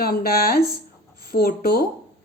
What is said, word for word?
termed as photo